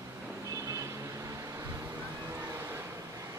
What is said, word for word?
(no speech)